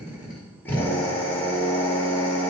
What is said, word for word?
(no speech)